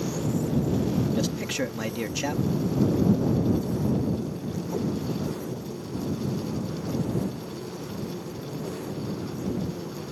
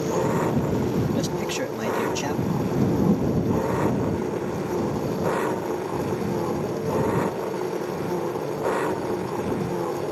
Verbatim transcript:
Just picture it, my dear chap.